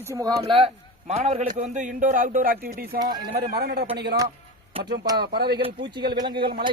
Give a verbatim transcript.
முகாம்ல மாணவர்களுக்கு வந்து indoor outdoor ஆக்டிவிட்டிஸும் இந்த மாதிரி மரம் நடுற பணிகளும் மற்றும் பறவைகள் பூச்சிகள் விலங்குகள் மலை